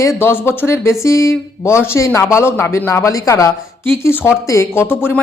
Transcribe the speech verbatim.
দশ বছরের বেশি বয়সী নাবালক নাবালিকারা কি কি শর্তে কত পরিমাণ